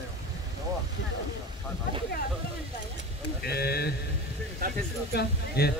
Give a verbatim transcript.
예. 다 됐습니까? 예.